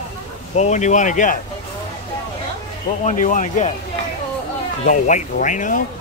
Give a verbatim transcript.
What one do you want to get? What one do you want to get? The white rhino?